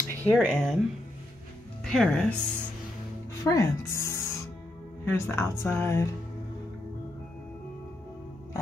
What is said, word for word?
here in Paris, France. Here's the outside.